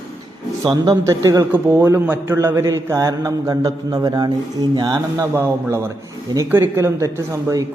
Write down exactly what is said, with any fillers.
സ്വന്തം തെറ്റുകൾക്ക് പോലും മറ്റുള്ളവരിൽ കാരണം കണ്ടെത്തുന്നവരാണ് ഈ ഞാനെന്ന ഭാവമുള്ളവർ. എനിക്കൊരിക്കലും തെറ്റ് സംഭവിക്കും